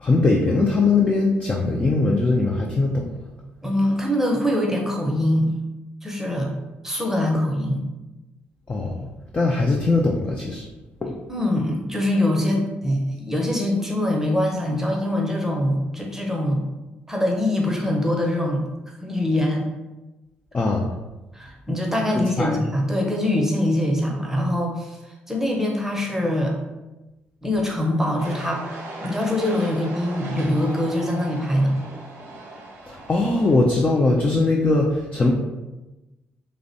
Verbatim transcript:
很北边的，他们那边讲的英文就是你们还听得懂吗？嗯，他们的会有一点口音，就是苏格兰口音。哦，但还是听得懂的，其实。嗯，就是有些有些其实听不懂也没关系啦。你知道英文这种这这种它的意义不是很多的这种语言，啊，你就大概理解一下，对，根据语境理解一下嘛。然后就那边它是那个城堡，就是它，你知道周杰伦有个音有有个歌就是在那里拍的。哦，我知道了，就是那个城